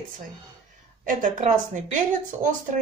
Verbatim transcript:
Это красный перец острый.